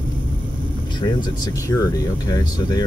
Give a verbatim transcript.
Transit security. Okay, so they are